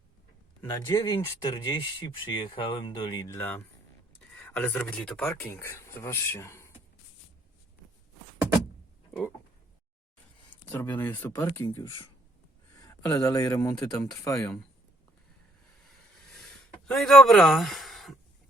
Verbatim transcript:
Na dziewięć czterdzieści przyjechałem do Lidla. Ale zrobili to parking. Zobaczcie. U. Zrobiony jest tu parking już. Ale dalej remonty tam trwają. No i dobra.